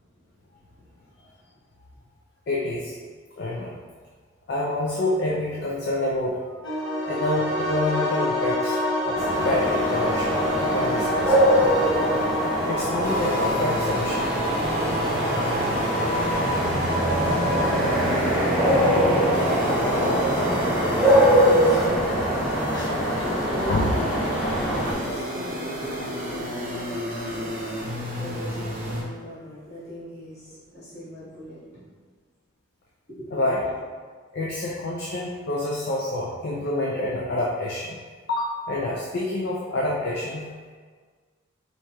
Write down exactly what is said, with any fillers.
It is, and I am also a bit concerned about envir- environmental impacts of battery consumption on this system. It's only a temporary solution. Uh, nothing is a silver bullet. Right. It's a constant process of uh, improvement and adaptation. And uh, speaking of adaptation,